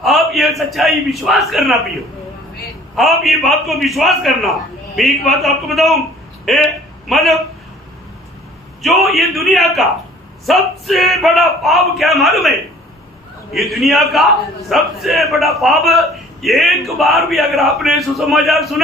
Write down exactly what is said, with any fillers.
आप ये सच्चाई विश्वास करना पियो, आप ये बात को विश्वास करना। मैं एक बात आपको बताऊं, मतलब जो ये दुनिया का सबसे बड़ा पाप क्या मालूम है? ये दुनिया का सबसे बड़ा पाप, एक बार भी अगर आपने सुसमाचार सुना